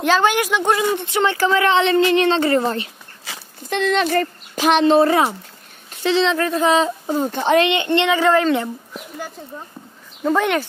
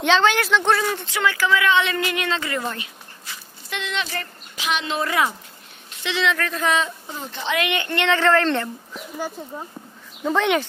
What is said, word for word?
Jak będziesz na górze, no to trzymaj kamerę, ale mnie nie nagrywaj. Wtedy nagraj panoram. Wtedy nagraj trochę podwórka, ale nie, nie nagrywaj mnie. Dlaczego? No bo ja nie chcę.